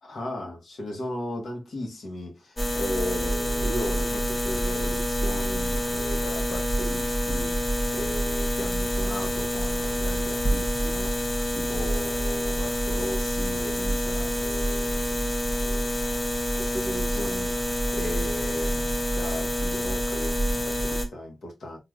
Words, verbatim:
Ah, ce ne sono tantissimi. Ehm, io di fatto credo che siamo, ehm, batteristi, ehm, che hanno suonato con grandi artisti, no, tipo Vasco Rossi, Elisa, ehm, ehm, queste soluzioni, ehm, da Kid Rock, che è un batterista importa